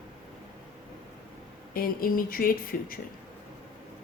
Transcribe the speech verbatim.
in immediate future.